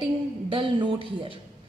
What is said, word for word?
dull note here.